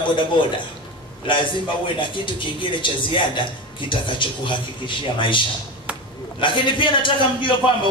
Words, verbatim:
bodaboda, lazima uwe na kitu kingine cha ziada kitakachokuhakikishia maisha. Lakini pia nataka mjue kwamba